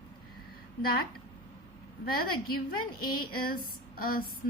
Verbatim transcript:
that where the given A is a